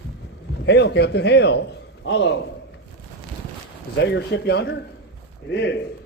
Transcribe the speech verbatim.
Hail, Captain, hail. Hello. Is that your ship yonder? It is.